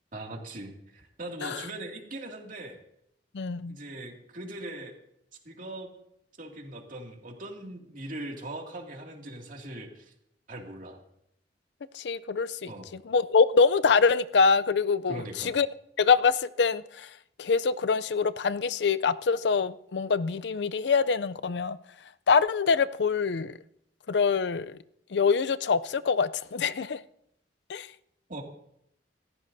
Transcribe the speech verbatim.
아, 맞지. 나도 뭐 주변에 있기는 한데, 음, 이제 그들의 직업적인 어떤, 어떤 일을 정확하게 하는지는 사실 잘 몰라. 그치, 그럴 수 있지. 어, 뭐, 너, 너무 다르니까. 그리고 뭐, 지금 그러니까. 내가 봤을 땐 계속 그런 식으로 반기씩 앞서서 뭔가 미리미리 해야 되는 거면, 다른 데를 볼, 그럴 여유조차 없을 것 같은데. 어,